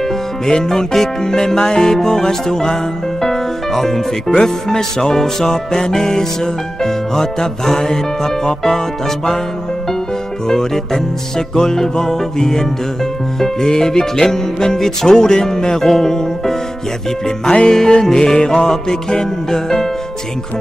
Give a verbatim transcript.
Men hun gik med mig på restaurant, og hun fik bøf med sauce og bernæse, og der var et par propper, der sprang. På det dansegulv, hvor vi endte, blev vi klemt, men vi tog det med ro. Ja, vi blev meget nære og bekendte. Tænk, hun